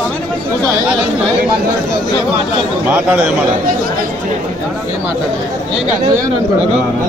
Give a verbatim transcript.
మాట్లాడే మాట్లాడే